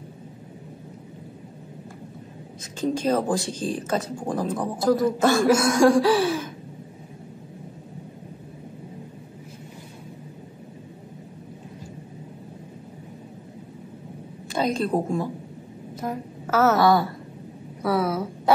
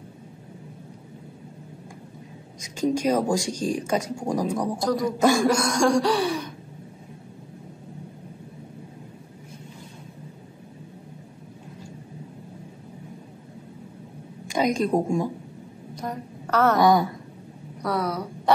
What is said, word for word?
스킨케어 머시기까지 보고 넘어가. 저도 딸기 고구마. 딸? 아. 아. 어.